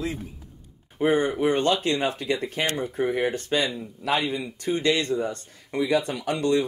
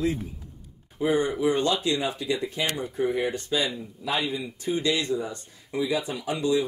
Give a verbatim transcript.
Believe me. We were, we were lucky enough to get the camera crew here to spend not even two days with us, and we got some unbelievable